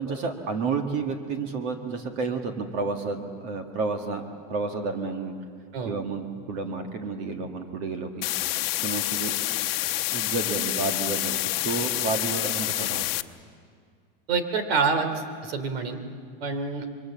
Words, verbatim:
जसं अनोळखी व्यक्तींसोबत जसं काही होतात ना प्रवासात अ, प्रवासा प्रवासादरम्यान किंवा हो. मग कुठं मार्केटमध्ये गेलो आपण कुठे गेलो की कोणाशी गजर वादविवाद तो वादविवाद आपण कसा टाळता? तो एकतर टाळावाच असं मी म्हणेन. पण